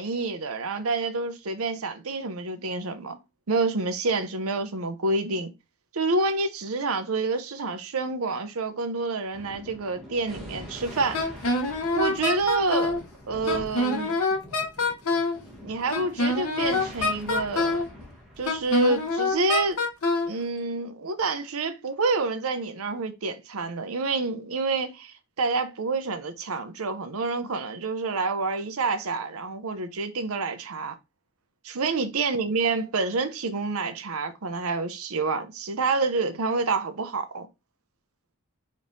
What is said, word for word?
意的，然后大家都是随便想定什么就定什么，没有什么限制，没有什么规定。就如果你只是想做一个市场宣广，需要更多的人来这个店里面吃饭，我觉得呃你还不如直接变成一个就是直接嗯我感觉不会有人在你那儿会点餐的，因为因为大家不会选择强制，很多人可能就是来玩一下下，然后或者直接订个奶茶，除非你店里面本身提供奶茶可能还有希望，其他的就得看味道好不好。